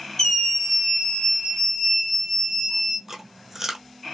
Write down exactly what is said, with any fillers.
(no speech)